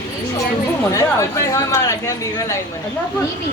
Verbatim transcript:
શું મજા આવે. હવે મારા ત્યાં દીવા લાવી